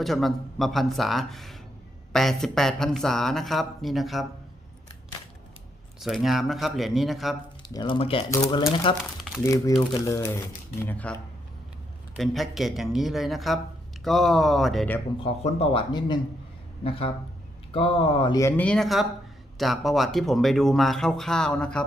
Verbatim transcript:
พระชนมามาพรรษาแปดสิบแปดพรรษานะครับนี่นะครับสวยงามนะครับเหรียญนี้นะครับเดี๋ยวเรามาแกะดูกันเลยนะครับรีวิวกันเลยนี่นะครับเป็นแพ็กเกจอย่างนี้เลยนะครับก็เดี๋ยวเดี๋ยวผมขอค้นประวัตินิดนึงนะครับก็เหรียญนี้นะครับจากประวัติที่ผมไปดูมาคร่าวๆนะครับ